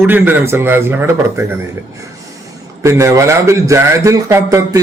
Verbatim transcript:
കൂടിയുണ്ട് നബി സല്ലല്ലാഹു അലൈഹി വസല്ലമയുടെ പ്രത്യേകതയിൽ. പിന്നെ വലാബിൽ ജാദിൽ ഖത്തത്തി